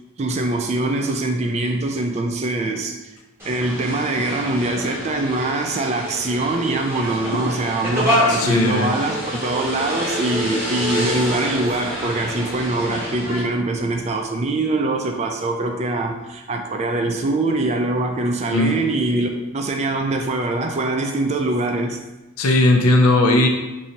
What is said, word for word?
tus emociones o sentimientos. Entonces el tema de Guerra Mundial Z es más a la acción y ámonos, ¿no? O sea, vamos haciendo balas por todos lados y, y de lugar en lugar, porque así fue, ¿no? Brad Pitt primero empezó en Estados Unidos, luego se pasó creo que a, a Corea del Sur y ya luego a Jerusalén y no sé ni a dónde fue, ¿verdad? Fue a distintos lugares. Sí, entiendo. Y